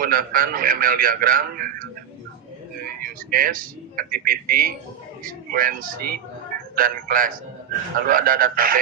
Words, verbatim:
menggunakan U M L diagram, use case, activity, sequence, dan class. Lalu ada database.